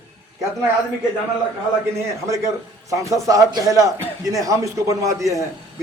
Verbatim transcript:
कितना आदमी के जानला कहला कि नहीं, हमारे घर सांसद साहब कहला कि नहीं हम इसको बनवा दिए हैं।